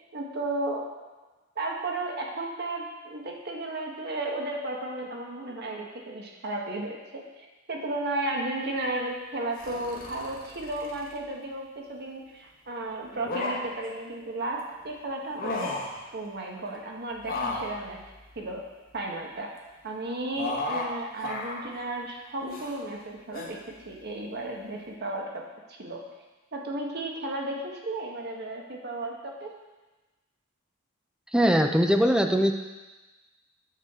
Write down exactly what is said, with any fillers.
তো তারপরেও এখনকার দেখতে গেলে যে ওদের পারফরমেন্স আমার মনে হয় আগের থেকে বেশ খারাপই হয়েছে। সে তুলনায় আর্জেন্টিনার খেলা তো ভালো ছিল মাঝে, যদিও কিছুদিন ট্রফি জিততে পারেনি, কিন্তু লাস্ট যে খেলাটা হয়, ও মাই গড, আমার দেখা সেরা ম্যাচ ছিল ফাইনালটা। আমি আহ, আর্জেন্টিনার সবগুলো ম্যাচের খেলা দেখেছি এইবারের যে ফিফা ওয়ার্ল্ড কাপটা ছিল। তা তুমি কি খেলা দেখেছিলে এবারের ফিফা ওয়ার্ল্ড কাপে? হ্যাঁ, তুমি যে বলে না, তুমি